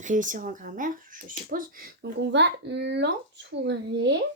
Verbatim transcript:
réussir en grammaire, je suppose. Donc on va l'entourer.